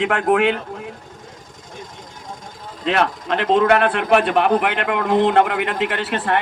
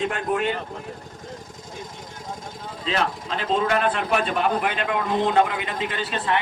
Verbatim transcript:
ભાઈ ગોહિલ અને બોરુડાના સરપંચ બાબુભાઈને પણ હું નમ્ર વિનંતી કરીશ કે સાહેબ